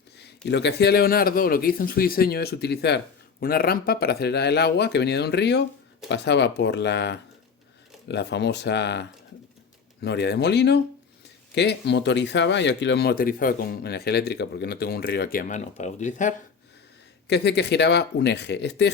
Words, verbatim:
Y lo que hacía Leonardo, lo que hizo en su diseño es utilizar una rampa para acelerar el agua que venía de un río, pasaba por la, la famosa noria de molino, que motorizaba, y aquí lo he motorizado con energía eléctrica porque no tengo un río aquí a mano para utilizar, que hace que giraba un eje. Este